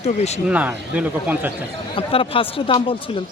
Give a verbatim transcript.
একটু বেশি না, দুই লক্ষ পঞ্চাশ টাকা। আপনারা ফার্স্টে দাম বলছিলেন